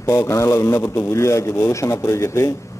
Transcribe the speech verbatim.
Το κανέλα Δνέπρο του Βουλιάκη μπορούσε να προηγηθεί.